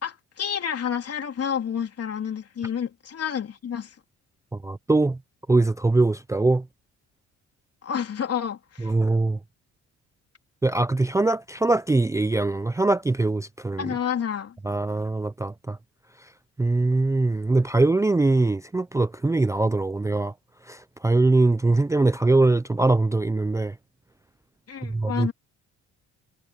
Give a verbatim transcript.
악기를 하나 새로 배워보고 싶다라는 느낌은 생각은 해봤어. 어, 또 거기서 더 배우고 싶다고? 어, 어. 네, 아, 그때 현악, 현악기 얘기한 건가? 현악기 배우고 맞아, 싶은. 맞아. 아, 맞다, 맞다. 음, 근데 바이올린이 생각보다 금액이 나가더라고. 내가 바이올린 동생 때문에 가격을 좀 알아본 적이 있는데, 응, 어, 뭐 맞아.